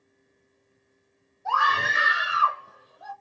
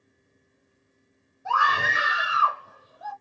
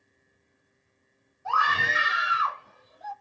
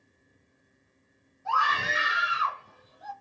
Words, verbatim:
(no speech)